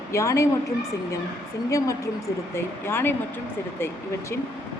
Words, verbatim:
யானை மற்றும் சிங்கம், சிங்கம் மற்றும் சிறுத்தை, யானை மற்றும் சிறுத்தை இவற்றின்